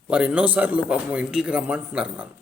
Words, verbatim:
వారు ఎన్నోసార్లు పాపం ఇంటికి రమ్మంటున్నారు నన్ను.